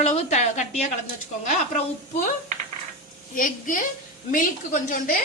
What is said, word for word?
அளவு கட்டியா கலந்து வச்சுக்கோங்க. அப்புறம் உப்பு, எக்கு, மில்க் கொஞ்சோண்டு,